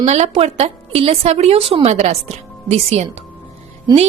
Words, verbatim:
a la puerta y les abrió su madrastra, diciendo: